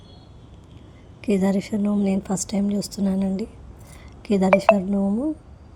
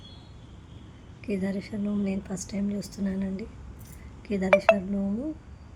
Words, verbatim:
కేదారేశ్వర నోము నేను first time చూస్తున్నానండి. కేదారేశ్వర నోము